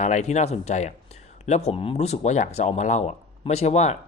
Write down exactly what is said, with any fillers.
อะไรที่น่าสนใจอ่ะแล้วผมรู้สึกว่าอยากจะเอามาเล่าอ่ะไม่ใช่ว่า